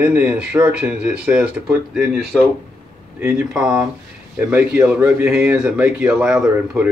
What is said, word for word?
In the instructions it says to put in your soap in your palm and make you rub your hands and make you a lather and put it